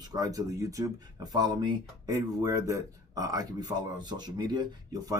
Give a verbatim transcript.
subscribe to the YouTube, and follow me everywhere that uh, I can be followed on social media. You'll find